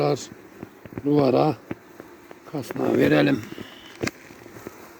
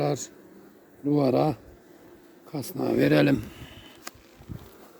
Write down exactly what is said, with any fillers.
Numara kasnağı verelim.